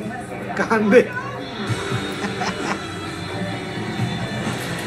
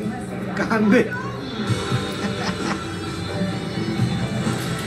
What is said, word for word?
कांदे